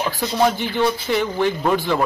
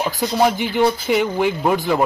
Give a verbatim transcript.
अक्षय कुमार जी जो थे वो एक बर्ड्स लवर